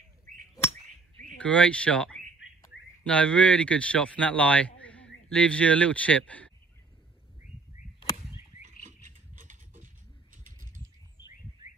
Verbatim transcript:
Great shot. No, really good shot from that lie. Leaves you a little chip.